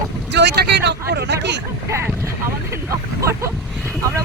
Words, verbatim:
জয়িতাকে knock করো নাকি? হ্যাঁ আমাদের নক করো, আমরা